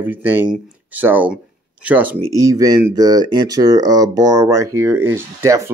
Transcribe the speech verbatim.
everything. So trust me, even the enter uh, bar right here is definitely